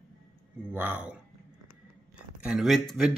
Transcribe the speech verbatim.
Wow. And with with